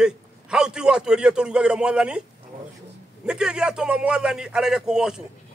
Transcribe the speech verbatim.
How do you want to read to Mwathani? Niki giatuma Mwathani arege kugoshwo.